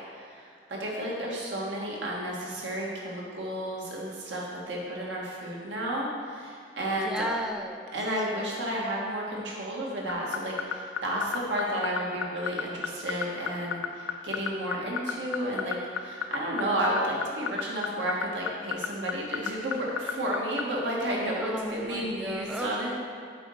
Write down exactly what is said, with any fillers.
Like, I feel like there's so many unnecessary chemicals and stuff that they put in our food now, and and Yes. I wish that I had more control over that. So, like, that's the part that I would be really interested in getting more into. And, like, I don't know, I would like to be rich enough where I could, like, pay somebody to do the work for me, but, like, I know it's Oh gonna my be me, so I god.